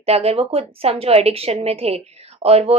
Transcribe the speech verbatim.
अगर वो खुद समझो एडिक्शन में थे और वो